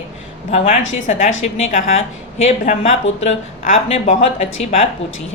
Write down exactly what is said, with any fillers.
भगवान श्री सदाशिव ने कहा, हे ब्रह्मा पुत्र, आपने बहुत अच्छी बात पूछी है।